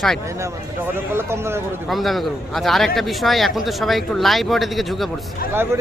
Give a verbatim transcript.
ষাট কম দামে করবো। আচ্ছা, আর একটা বিষয়, এখন তো সবাই একটু লাইভ ওয়েটের দিকে ঝুঁকে পড়ছে।